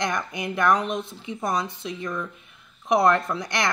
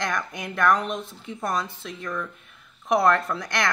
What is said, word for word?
app and download some coupons to your card from the app.